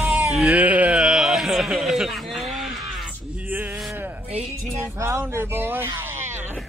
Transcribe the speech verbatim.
Yeah. Nice, man. Yeah. eighteen pounder, boy.